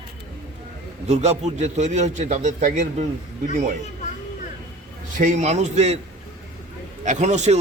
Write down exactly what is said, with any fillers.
দুর্গাপুর যে তৈরি হচ্ছে তাদের ত্যাগের বিনিময়ে, সেই মানুষদের এখনও সে